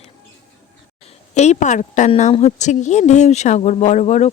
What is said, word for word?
এই পার্কটার নাম হচ্ছে গিয়ে ঢেউ সাগর। বড় বড়